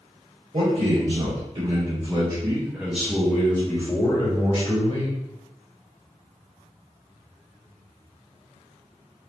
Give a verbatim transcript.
What game's up? Demanded Fledgeby, as slowly as before and more sternly.